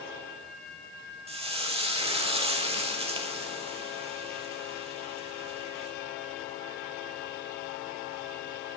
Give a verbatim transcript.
(no speech)